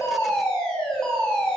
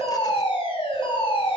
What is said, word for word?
(no speech)